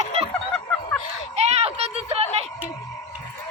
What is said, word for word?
ए, ako दुसरा नाही